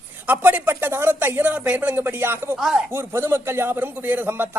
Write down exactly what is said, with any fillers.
அப்படிப்பட்ட தானத்தை ஐயனார் பெயர் வழங்கும்படியாகவும் ஊர் பொதுமக்கள் யாவரும் குபேர சம்பத்தா